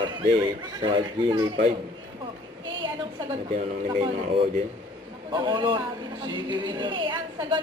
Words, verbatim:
Update sa Genie five. Eh, anong sagot? Natin anong nagay mga audio. Pakulot, sige rin yun. Eh, ang sagot.